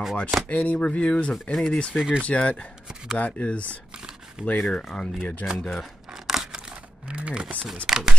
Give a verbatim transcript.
Not watched any reviews of any of these figures yet. That is later on the agenda. Alright, so let's pull the